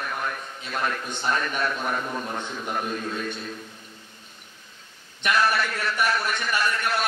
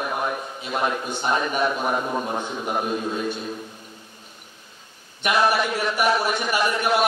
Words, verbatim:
এবার একটু সারেন্ডার করার মন মানসিকতা তৈরি হয়েছে। যারা তাকে গ্রেফতার করেছে তাদেরকে